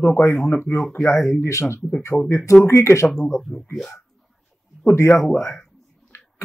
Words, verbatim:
शब्दों का इन्होंने प्रयोग किया है, हिंदी संस्कृत छोड़ दिए, तुर्की के शब्दों का प्रयोग किया है, वो दिया हुआ है।